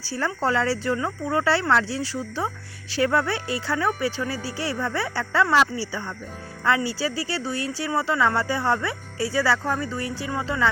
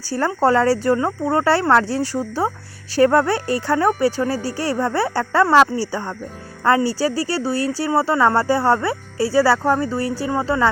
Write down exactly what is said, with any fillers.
ছিলাম কলারের জন্য পুরোটাই মার্জিন শুদ্ধ, সেভাবে এখানেও পেছনের দিকে এইভাবে একটা মাপ নিতে হবে আর নিচের দিকে দুই ইঞ্চির মতো নামাতে হবে। এই যে দেখো আমি দুই ইঞ্চির মতো